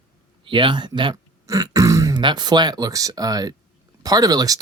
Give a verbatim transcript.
Yeah, that that flat looks, uh, part of it looks